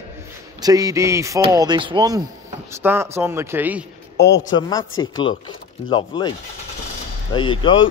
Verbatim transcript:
T D four, this one. Starts on the key. Automatic look. Lovely. There you go.